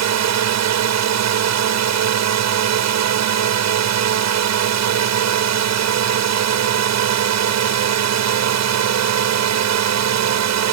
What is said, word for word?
(no speech)